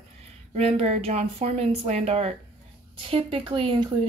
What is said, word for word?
Remember, Jon Foreman's land art typically included